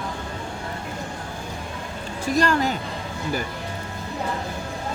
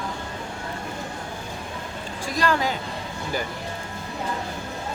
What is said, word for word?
특이하네. 근데